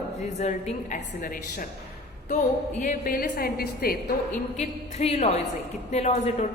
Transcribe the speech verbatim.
Resulting acceleration. तो ये पहले साइंटिस्ट थे, तो इनके थ्री लॉज है। कितने लॉज है टोटल?